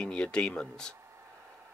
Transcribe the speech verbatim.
Your demons.